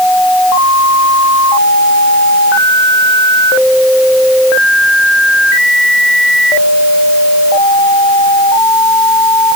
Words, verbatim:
(no speech)